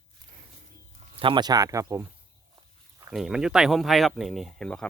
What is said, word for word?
ธรรมชาติครับผมนี่มันอยู่ใต้ห่มไผ่ครับนี่นี่เห็นไหมครับ